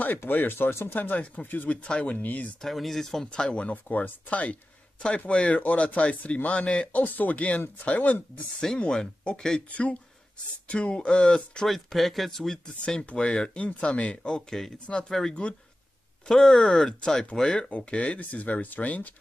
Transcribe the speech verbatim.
Thai player, sorry, sometimes I confuse with Taiwanese. Taiwanese is from Taiwan, of course. Thai. Thai player, Oratai Srimane. Also, again, Taiwan, the same one. Okay, two, two uh, straight packets with the same player. Intame. Okay, it's not very good. Third Thai player. Okay, this is very strange.